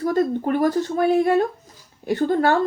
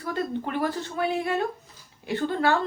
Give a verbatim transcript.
করতে কুড়ি বছর সময় লেগে গেল। এ শুধু নাম